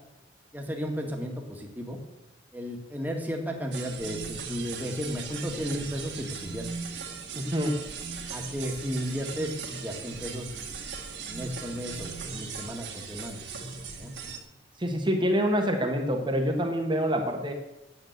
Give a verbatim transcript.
ya sería un pensamiento positivo, el tener cierta cantidad de, si decir, me junto cien mil pesos y los inviertes. Uh-huh. A que si inviertes ya cien pesos mes con mes o semana con semana. ¿No? Sí, sí, sí, tiene un acercamiento, pero yo también veo la parte